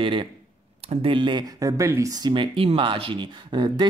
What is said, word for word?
delle eh, bellissime immagini. Eh,